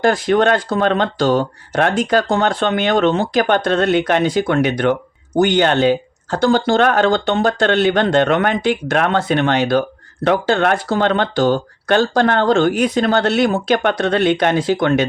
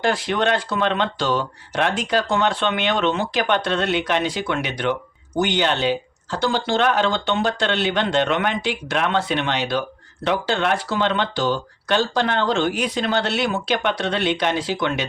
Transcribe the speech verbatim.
Doctor Shivraj Kumar ಮತ್ತು ರಾಧಿಕಾ ಕುಮಾರಸ್ವಾಮಿ ಅವರು ಮುಖ್ಯ ಪಾತ್ರದಲ್ಲಿ ಕಾಣಿಸಿಕೊಂಡಿದ್ರು. ಉಯ್ಯಾಲೆ ಹತ್ತೊಂಬತ್ತು ನೂರ ಅರವತ್ತೊಂಬತ್ತರಲ್ಲಿ ಬಂದ ರೊಮ್ಯಾಂಟಿಕ್ ಡ್ರಾಮಾ ಸಿನಿಮಾ ಇದು. ಡಾಕ್ಟರ್ ರಾಜ್ಕುಮಾರ್ ಮತ್ತು ಕಲ್ಪನಾ ಅವರು ಈ ಸಿನಿಮಾದಲ್ಲಿ ಮುಖ್ಯ ಪಾತ್ರದಲ್ಲಿ ಕಾಣಿಸಿಕೊಂಡಿದ್ದರು.